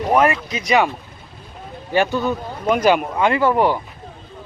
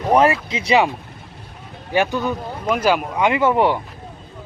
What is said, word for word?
অনেক কি জাম, এত লং জাম, আমি পারবো?